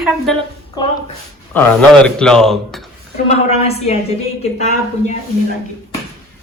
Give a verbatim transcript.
have the clock. Another clock. Rumah orang Asia, jadi kita punya ini lagi.